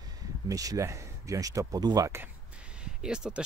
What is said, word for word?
myślę wziąć to pod uwagę. Jest to też